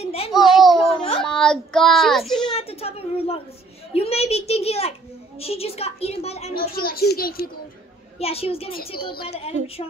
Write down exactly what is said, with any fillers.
And then oh like, got my up. God! She was sitting at the top of her lungs. You may be thinking like she just got eaten by the animatronic. No, she got two getting tickled. Yeah, she was getting tickled by the animatronic.